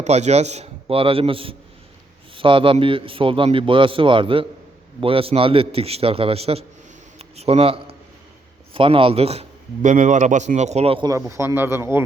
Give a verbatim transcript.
yapacağız. Bu aracımız sağdan bir soldan bir boyası vardı. Boyasını hallettik işte arkadaşlar. Sonra fan aldık. B M W arabasında kolay kolay bu fanlardan olmuyor.